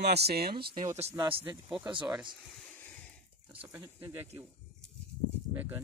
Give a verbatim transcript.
nascendo, tem outras que nascem dentro de poucas horas. Então, só para a gente entender aqui o mecanismo.